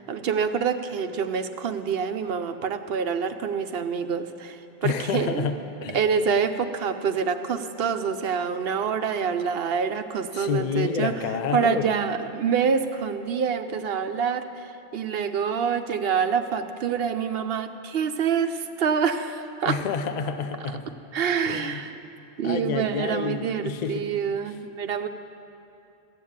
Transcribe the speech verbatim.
Yo me acuerdo que yo me escondía de mi mamá para poder hablar con mis amigos, porque en esa época pues era costoso, o sea, una hora de hablada era costoso, Sí, entonces yo era por caro. allá me escondía, empezaba a hablar y luego llegaba la factura y mi mamá, ¿qué es esto? Y Ay, ay, bueno, era muy ay. divertido, era muy